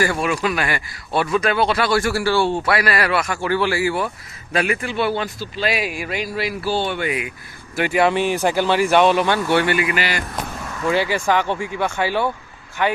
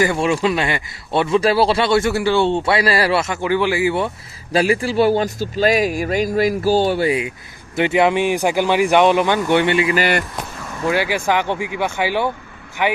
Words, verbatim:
বৰষুণ নাহে অদ্ভুত টাইপৰ কথা কৈছোঁ কিন্তু উপায় নাই আৰু আশা কৰিব লাগিব the little boy wants to play rain rain গ' এৱে তো এতিয়া আমি চাইকেল মাৰি যাওঁ অলপমান গৈ মেলি কিনে বঢ়িয়াকৈ চাহ কফি কিবা খাই লওঁ